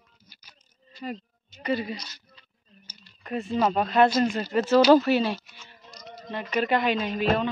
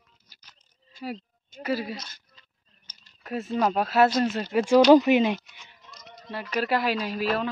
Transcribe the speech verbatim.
नोगोर माबाखा जोंसो गोजौआव दंफैयो नै नोगोर गाहाय नै बेयावनो